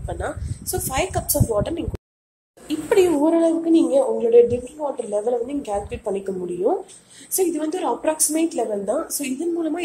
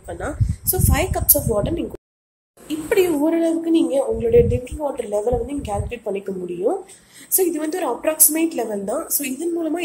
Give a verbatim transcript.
பண்ணா so five cups of water நீங்கள் இப்படி ஓரளவுக்கு நீங்கள் உங்களுடைய ட்ரிங்கிங் வாட்டர் லெவலை வந்து நீங்கள் கால்குலேட் பண்ணிக்க முடியும். ஸோ இது வந்து ஒரு அப்ராக்சிமேட் லெவல் தான். ஸோ இதன் மூலமாக